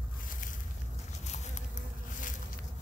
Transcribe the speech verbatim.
(no speech)